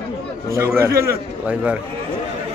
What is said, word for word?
Lain bar. Lain bar.